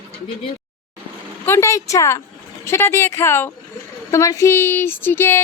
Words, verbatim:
কোনটা ইচ্ছা সেটা দিয়ে খাও। তোমার ফিশ, চিকেন